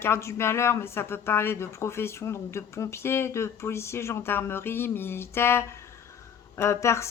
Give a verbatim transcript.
Carte du malheur, mais ça peut parler de profession, donc de pompiers, de policiers, gendarmerie, militaire, euh, personne